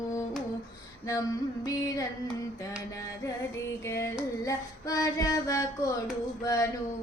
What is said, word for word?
ನಂಬಿದಂತ ನರರಿಗೆಲ್ಲ ವರವ ಕೊಡುವನು.